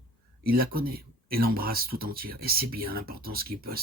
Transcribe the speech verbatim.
Il la connaît et l'embrasse tout entière. Et c'est bien l'importance qu'il peut